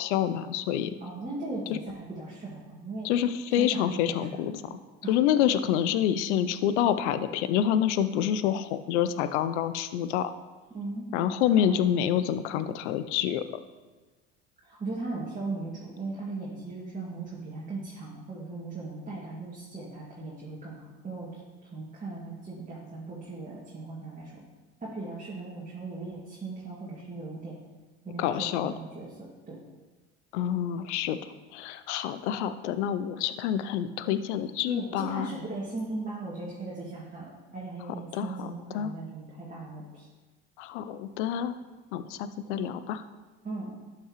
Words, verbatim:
校南，所以哦，那这个比赛比较适合他，因为就是非常非常古早，就是那个是可能是李现出道拍的片，就他那时候不是说红，就是才刚刚出道，嗯，然后后面就没有怎么看过他的剧了。我觉得他很挑女主，因为他的演技是需要女主比他更强，或者说女主能带他入戏，他他演技会更好。因为我从看了他近两三部剧的情况下来说，他比较适合那种稍微有一点轻佻，或者是有一点搞笑的角色，对。嗯，是的。好的，好的，那我去看看你推荐的剧吧。去看《守护的星星》吧，我觉得这个最下饭了，而且还有点轻松，没有什么太大的问题。好的，那我们下次再聊吧。嗯。